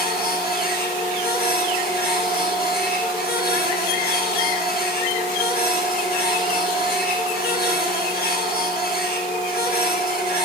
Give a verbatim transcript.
(no speech)